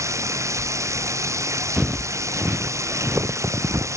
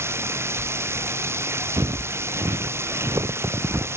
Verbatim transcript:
(no speech)